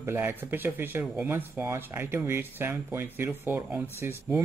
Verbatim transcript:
black. Special feature women's watch. Item weight seven point zero four ounces.